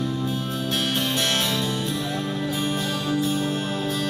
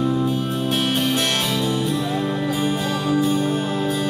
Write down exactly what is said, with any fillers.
(no speech)